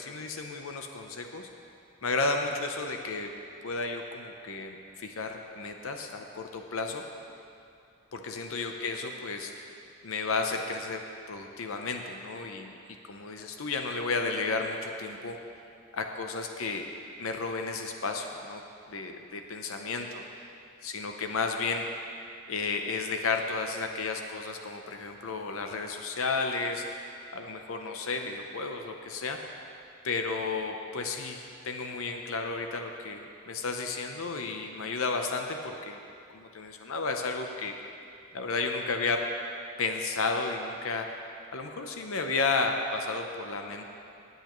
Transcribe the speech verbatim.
sí me dice muy buenos consejos. Me agrada mucho eso de que pueda yo como que fijar metas a corto plazo, porque siento yo que eso pues me va a hacer crecer productivamente, ¿no? Y, y como dices tú, ya no le voy a delegar mucho tiempo a cosas que me roben ese espacio, ¿no? de, de pensamiento, sino que más bien eh, es dejar todas aquellas cosas como por ejemplo las redes sociales, a lo mejor no sé, videojuegos, lo que sea, pero pues sí, tengo muy en claro ahorita lo que me estás diciendo y me ayuda bastante porque, como te mencionaba, es algo que la verdad yo nunca había pensado y nunca, a lo mejor sí me había pasado por la mente,